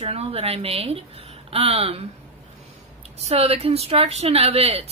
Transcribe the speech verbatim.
journal that I made. Um, so the construction of it